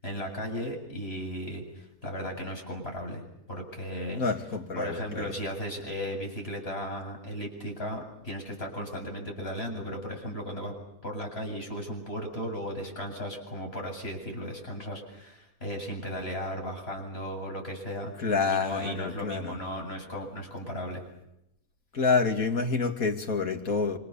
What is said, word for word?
en la calle y la verdad que no es comparable, porque, No es por comparable, ejemplo, claro. si haces eh, bicicleta elíptica, tienes que estar constantemente pedaleando, pero por ejemplo, cuando vas por la calle y subes un puerto, luego descansas, como por así decirlo, descansas eh, sin pedalear, bajando, lo que sea, y no, y no es Claro, lo mismo, claro. no, no es, co- no es comparable. Claro, yo imagino que sobre todo